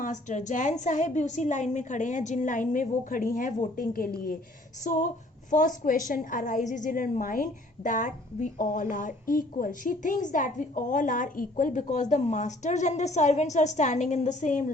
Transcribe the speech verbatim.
Master. Jain साहेब भी उसी line में खड़े हैं जिन लाइन में वो खड़ी हैं वोटिंग के लिए। सो first question arises in her mind that we all are equal. She thinks that we all are equal because the masters and the servants are standing in the same